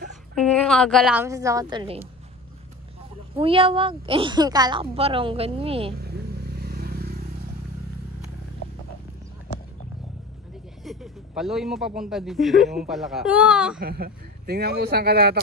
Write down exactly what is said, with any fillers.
Agala kami sa sakatol eh. Kuya, wag. Kala ko baronggan mo eh. Paluin mo papunta dito yung palaka. Tingnan ko saan ka tatak.